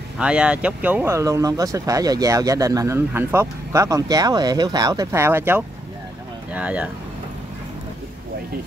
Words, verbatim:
Thôi chúc chú luôn luôn có sức khỏe dồi dào, gia đình mình hạnh phúc, có con cháu hiếu thảo tiếp theo ha chú. Dạ, dạ.